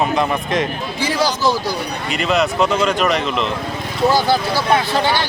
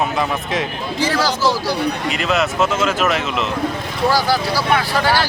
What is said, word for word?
কম দাম আজকে গিরিবাস কত গিরিবাস কত করে জোড়া এগুলো পাঁচশো টাকা